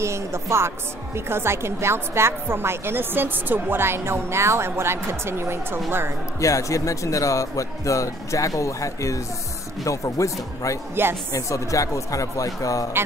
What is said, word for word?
being the fox, because I can bounce back from my innocence to what I know now and what I'm continuing to learn. Yeah, she had mentioned that uh, what the jackal ha is known for wisdom, right? Yes. And so the jackal is kind of like... Uh,